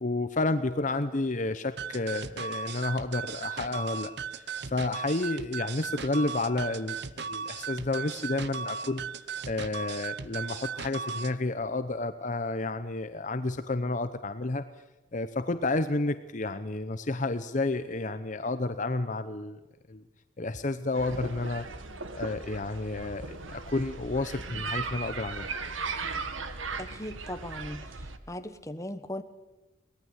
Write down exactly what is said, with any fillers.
وفعلًا بيكون عندي شَك آآ إن أنا هاقدر أحققها والّا لأ. فحقيقي يعني نِفْسي أتغلِّب على ال الإحساس ده ونِفْسي دايمًا أكون آآ لمّا أحُط حاجة في دماغي أقد أبقى يعني عندي ثقة إن أنا أقدر أعملها. آآ فكنت عايز منِّك يعني نصيحة إزاي يعني أقدر أتعامل مع ال ال الإحساس ده وأقدر إن أنا آآ يعني أكون واثق من الحاجات اللي أنا أقدر أعملها. أكيد طبعًا. عارف كمان كون